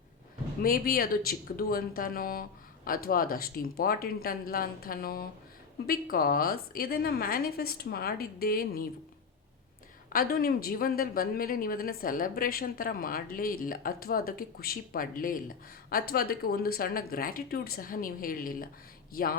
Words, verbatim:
May be ಅದು ಚಿಕ್ಕದು ಅಂತನೋ ಅಥವಾ ಅದಷ್ಟು ಇಂಪಾರ್ಟೆಂಟ್ ಅಲ್ಲ ಅಂತನೋ, ಬಿಕಾಸ್ ಇದನ್ನು ಮ್ಯಾನಿಫೆಸ್ಟ್ ಮಾಡಿದ್ದೇ ನೀವು. ಅದು ನಿಮ್ಮ ಜೀವನದಲ್ಲಿ ಬಂದಮೇಲೆ ನೀವು ಅದನ್ನು ಸೆಲೆಬ್ರೇಷನ್ ಥರ ಮಾಡಲೇ ಇಲ್ಲ, ಅಥವಾ ಅದಕ್ಕೆ ಖುಷಿ ಪಡಲೇ ಇಲ್ಲ, ಅಥವಾ ಅದಕ್ಕೆ ಒಂದು ಸಣ್ಣ ಗ್ರ್ಯಾಟಿಟ್ಯೂಡ್ ಸಹ ನೀವು ಹೇಳಲಿಲ್ಲ. ಯಾ